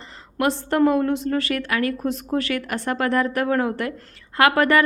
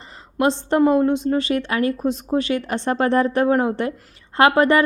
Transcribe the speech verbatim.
मस्त मऊलुसलुशीत आणि खुसखुशीत असा पदार्थ बनवतोय। हा पदार्थ